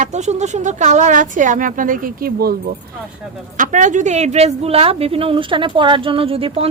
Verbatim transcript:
এত সুন্দর সুন্দর কালার আছে আমি আপনাদেরকে কি বলবো। আপনারা যদি এই ড্রেসগুলা বিভিন্ন অনুষ্ঠানে পরার জন্য যদি